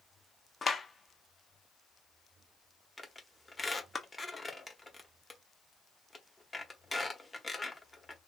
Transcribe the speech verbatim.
(no speech)